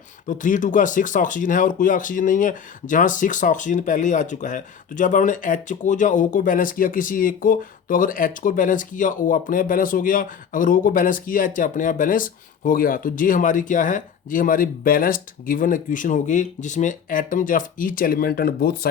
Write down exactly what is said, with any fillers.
तो three to का six oxygen है और कोई ऑक्सीजन नहीं है, जहाँ सिक्स ऑक्सीजन पहले ही आ चुका है। तो जब हमने एच को या ओ को बैलेंस किया किसी एक को, तो अगर एच को बैलेंस किया ओ अपने आप बैलेंस हो गया, अगर ओ को बैलेंस किया एच अपने आप बैलेंस हो गया। तो ये हमारी क्या है, ये हमारी बैलेंस्ड गिवन इक्वेशन हो गई, जिसमें atoms of each element and both